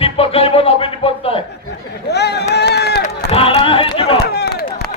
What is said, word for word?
ती पकड पण आपली पडताय झाला आहे की बा